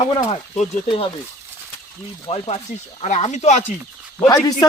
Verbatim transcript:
যাবো না ভাই, তোর যেতেই হবে। তুই ভয় পাচ্ছিস, আর আমি তো আছি। ভাই বিশ্বাস